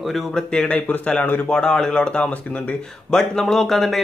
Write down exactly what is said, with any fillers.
ഒരു പ്രത്യേക ടൈപ്പ് ഒരു സ്ഥലമാണ്, ഒരുപാട് ആളുകൾ അവിടെ താമസിക്കുന്നുണ്ട്. ബട്ട് നമ്മൾ നോക്കാന്നുണ്ടെങ്കിൽ